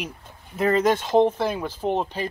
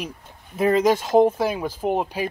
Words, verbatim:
There, this whole thing was full of paper.